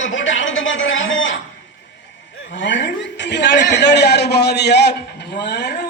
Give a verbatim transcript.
போட்டு அறுத்து மாத்திரம் ஆமாவா பின்னாடி பின்னாடி யாரும் போகாதீங்க.